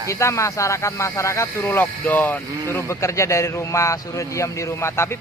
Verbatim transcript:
Kita masyarakat-masyarakat suruh lockdown, hmm. suruh bekerja dari rumah, suruh hmm. diam di rumah. Tapi